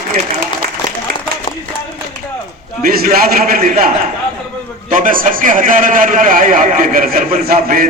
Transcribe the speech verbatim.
बीस लाख रुपए देता तो मैं सबके हजार हजार रुपए आए आपके घर। सरपंच साहब